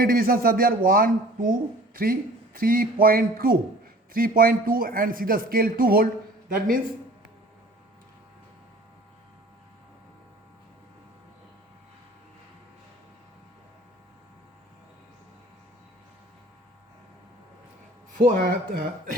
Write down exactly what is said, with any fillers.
divisions are there one, two, three, three point two, three point two, and see the scale two volt. That means four, uh, uh,